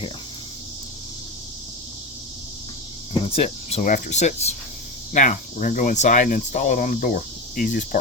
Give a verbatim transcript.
here. And that's it. So after it sits, now we're going to go inside and install it on the door. Easiest part.